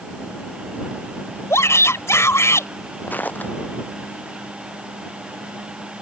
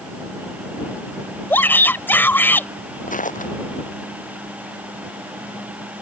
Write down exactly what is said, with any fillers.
What are you doing?